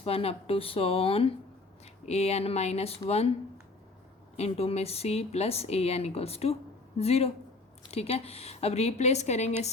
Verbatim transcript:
one up to so on an minus one into में C plus A N equals to zero. ठीक है, अब replace करेंगे